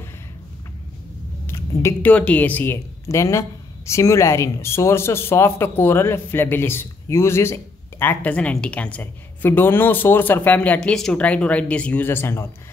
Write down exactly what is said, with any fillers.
Dictyotaceae. Then Simularin, source soft coral flabilis, use is act as an anti-cancer. If you don't know source or family, at least you try to write these uses and all.